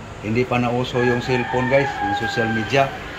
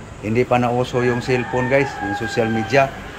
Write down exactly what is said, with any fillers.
Hindi pa nauso yung cellphone guys, yung social media.